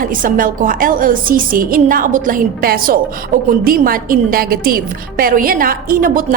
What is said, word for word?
Isang Melcoha L L C C inaabot lahin peso o kundi man in negative. Pero yan na inabot na